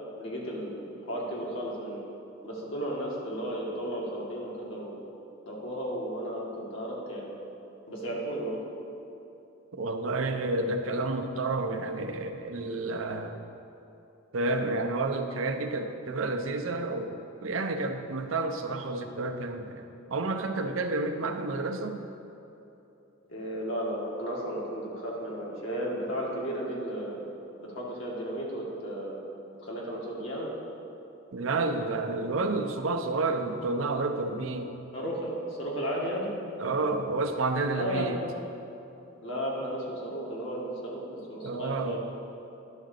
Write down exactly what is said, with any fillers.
لقيت الحوار كبر خالص منه. بس طلعوا الناس اللي هو يطلعوا الخواتيم وكده وضافوها، وانا كنت هربت يعني، بس يعرفوني برضه. والله ده كلام محترم يعني. ال- فاهم يعني، هو الحاجات دي كانت بتبقى لذيذة، ويعني كانت بتمتعنا الصراحة، وذكريات جامدة يعني. عمرك خدت قبل كده جربت معاك في المدرسة؟ إيه لا لا، انا اصلا كنت بخاف منها. مش هي البتاعه الكبيره دي اللي بتحط فيها الديناميت وت... وتخليها تعمل صوت جامد؟ لا، لا، اللي هو الصباع صغير اللي بتولع قريبك بيه. صاروخ، الصاروخ العادي يعني. اه، هو اسمه عندنا لا لا ديناميت. لا، احنا ده اسمه صاروخ، اللي هو الصاروخ اسمه الصغير اه، خالص.